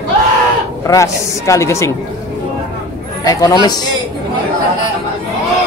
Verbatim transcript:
ras Kali Gesing, ekonomis.